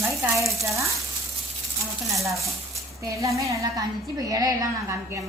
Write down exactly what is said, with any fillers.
மாதிரி காய வச்சா தான் நமக்கு நல்லாயிருக்கும். இப்போ எல்லாமே நல்லா காஞ்சிச்சு. இப்போ இலையெல்லாம் நான் காமிக்கிறேன்.